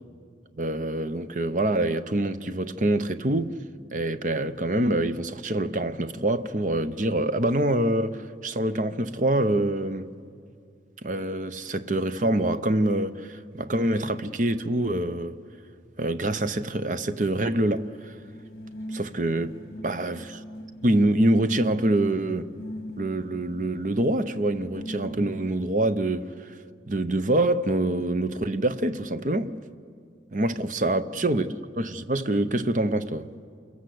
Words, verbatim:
Heu, donc heu, voilà, il y a tout le monde qui vote contre et tout et beh, quand même, heu, ils vont sortir le quarante-neuf trois pour, heu, dire, heu: «Ah bah non, heu, je sors le quarante-neuf trois, hem, heu, cette réforme aura comme, heu, va quand même être appliquée et tout, heu heu, grâce à cette r à cette règle-là». Sauf que, bah, oui, ils nous ils nous retirent un peu le le le le le droit, tu vois? Ils nous retirent un peu nos nos droits de de de vote, nos notre liberté, tout simplement. Moi, je trouve ça absurde et tout. Toi, je sais pas ce que qu'est-ce que tu en penses, toi?